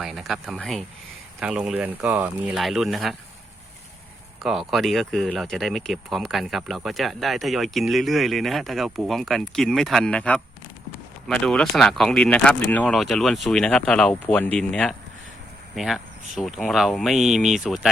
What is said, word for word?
ใหม่นะครับทำให้ทางโรงเรือนก็มีหลายรุ่นนะฮะก็ข้อดีก็คือเราจะได้ไม่เก็บพร้อมกันครับเราก็จะได้ทยอยกินเรื่อยๆเลยนะฮะถ้าเราปลูกพร้อมกันกินไม่ทันนะครับมาดูลักษณะของดินนะครับดินของเราจะร่วนซุยนะครับถ้าเราพรวนดินเนี่ยนี่ฮะสูตรของเราไม่มีสูตร